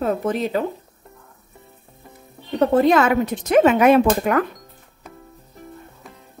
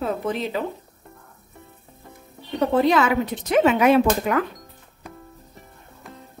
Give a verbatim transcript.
பொரியட்டும். இப்போ பொரிய ஆரம்பிச்சிருச்சு. வெங்காயம் போட்டுக்கலாம்.